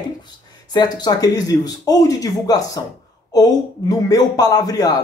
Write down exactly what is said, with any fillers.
técnicos, certo? Que são aqueles livros ou de divulgação ou no meu palavreado.